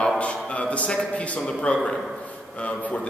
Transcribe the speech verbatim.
Uh, the second piece on the program uh, for